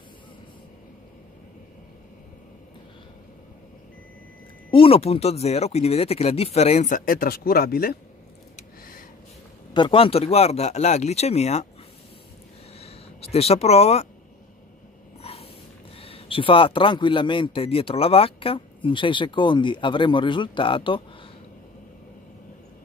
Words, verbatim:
uno punto zero, quindi vedete che la differenza è trascurabile. Per quanto riguarda la glicemia, stessa prova, si fa tranquillamente dietro la vacca, in sei secondi avremo il risultato.